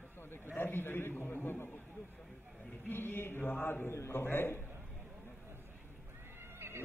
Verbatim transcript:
l'habitué du concours, les piliers de la rade Corneille,